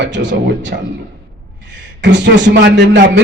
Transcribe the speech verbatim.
ሰዎች አሉ። ክርስቶስ ማንና